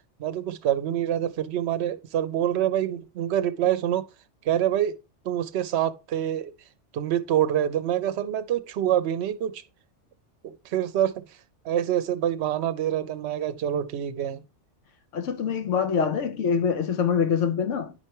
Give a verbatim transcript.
मैं तो कुछ कर भी नहीं रहा था, फिर क्यों मारे? सर बोल रहे भाई, उनका रिप्लाई सुनो। कह रहे भाई तुम उसके साथ थे, तुम भी तोड़ रहे थे। मैं कहा सर मैं तो छुआ भी नहीं कुछ। फिर सर ऐसे ऐसे भाई बहाना दे रहे थे। मैं कहा चलो ठीक है। अच्छा, तुम्हें एक बात याद है कि एक बार ऐसे समर वेकेशन पे ना